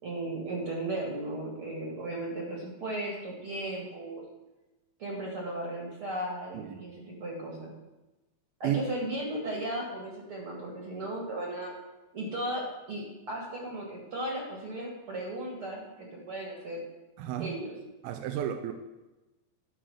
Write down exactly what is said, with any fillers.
en entender, ¿no? Eh, obviamente presupuesto, tiempos, qué empresa lo va a realizar y, y ese tipo de cosas. Hay que ser bien detallada con ese tema, porque si no te van a... Y, toda, y hazte como que todas las posibles preguntas que te pueden hacer Ajá. ellos. Haz- Eso lo, lo-